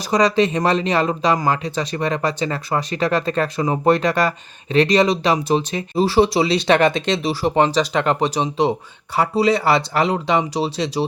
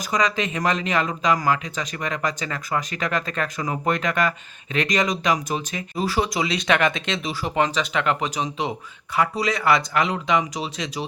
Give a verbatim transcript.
করাতে হেমালিনী আলুর দাম মাঠে চাষি ভাইরা পাচ্ছেন একশো আশি টাকা থেকে একশো নব্বই টাকা। রেডি আলুর দাম চলছে দুশো চল্লিশ টাকা থেকে দুশো পঞ্চাশ টাকা পর্যন্ত। খাটুলে আজ আলুর দাম চলছে